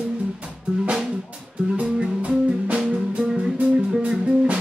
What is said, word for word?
(no speech)